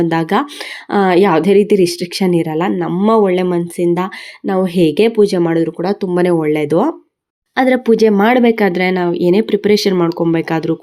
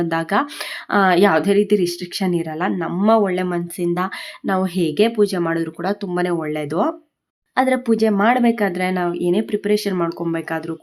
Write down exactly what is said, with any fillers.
ಅಂದಾಗ ಯಾವುದೇ ರೀತಿ ರಿಸ್ಟ್ರಿಕ್ಷನ್ ಇರಲ್ಲ. ನಮ್ಮ ಒಳ್ಳೆ ಮನಸ್ಸಿಂದ ನಾವು ಹೇಗೆ ಪೂಜೆ ಮಾಡಿದ್ರು ಕೂಡ ತುಂಬಾ ಒಳ್ಳೆಯದು. ಆದರೆ ಪೂಜೆ ಮಾಡಬೇಕಾದ್ರೆ ನಾವು ಏನೇ ಪ್ರಿಪ್ರೇಷನ್ ಮಾಡ್ಕೊಬೇಕಾದ್ರೂ